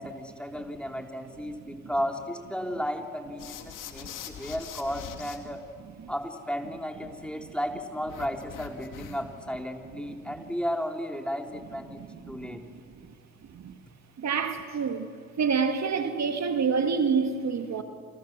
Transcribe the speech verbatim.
and struggle with emergencies, because digital life conveniences makes real cost and uh, of spending, I can say it's like small prices are building up silently and we are only realize it when it's too late. That's true. Financial education really needs to evolve.